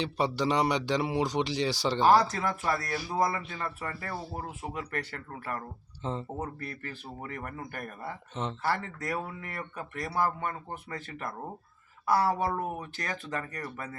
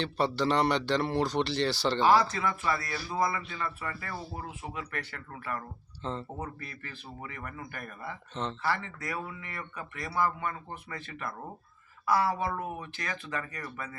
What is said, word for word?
పొద్దున మధ్యాహ్నం మూడు పూటలు చేస్తారు కదా. తినొచ్చు. అది ఎందువల్ల తినొచ్చు అంటే ఒకరు షుగర్ పేషెంట్లు ఉంటారు, ఒకరు బీపీ షుగర్ ఇవన్నీ ఉంటాయి కదా. కానీ దేవుని యొక్క ప్రేమాభిమానం కోసమే తింటారు, వాళ్ళు చేయొచ్చు, దానికే ఇబ్బంది.